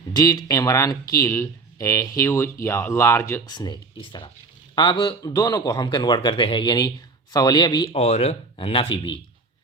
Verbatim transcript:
Did Imran kill a huge या large snake, इस तरह। अब दोनों को हम कन्वर्ट करते हैं, यानी सवालिया भी और नफ़ी भी।